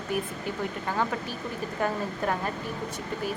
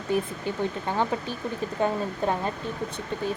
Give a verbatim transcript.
பேசிக்கிட்டே போயிட்டுருக்காங்க. அப்போ டீ குடிக்கிறதுக்காக நிறுத்துறாங்க. டீ குடிச்சிட்டு பேசி